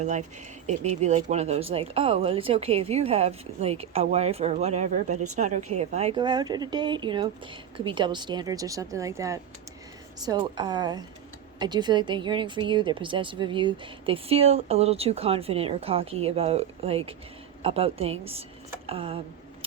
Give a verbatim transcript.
life, it may be like one of those like, oh, well, it's okay if you have like a wife or whatever, but it's not okay if I go out on a date, you know. Could be double standards or something like that. So uh I do feel like they're yearning for you, they're possessive of you, they feel a little too confident or cocky about like about things. Um